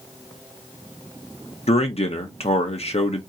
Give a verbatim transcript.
During dinner, Tara showed